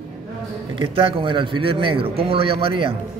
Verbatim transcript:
El que está con el alfiler negro, ¿cómo lo llamarían?